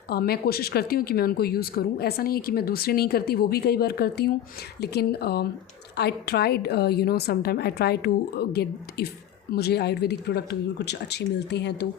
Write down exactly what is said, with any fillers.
आ, मैं कोशिश करती हूँ कि मैं उनको यूज़ करूँ। ऐसा नहीं है कि मैं दूसरे नहीं करती, वो भी कई बार करती हूँ, लेकिन I tried you know sometime I try to get, if मुझे आयुर्वेदिक प्रोडक्ट अगर कुछ अच्छे मिलते हैं तो